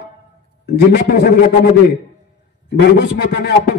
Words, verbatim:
जिल्हा परिषद गटामध्ये भरघोस मताने आपण